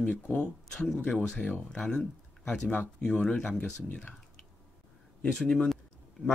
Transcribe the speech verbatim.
믿고 천국에 오세요 라는 마지막 유언을 남겼습니다. 예수님은